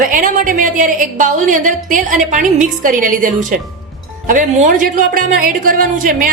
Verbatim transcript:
તો એના માટે મેં અત્યારે એક બાઉલની અંદર તેલ અને પાણી મિક્સ કરીને લીધેલું છે. હવે મોણ જેટલું આપણે આમાં એડ કરવાનું છે. મેં